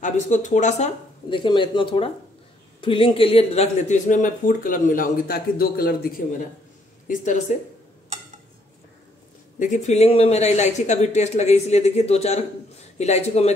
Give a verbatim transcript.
अब इसको थोड़ा सा देखिए, मैं इतना थोड़ा फिलिंग के लिए रख लेती हूँ। इसमें मैं फूड कलर मिलाऊंगी ताकि दो कलर दिखे मेरा इस तरह से। देखिए फिलिंग में मेरा इलायची का भी टेस्ट लगे, इसलिए देखिए दो चार इलायची को मैं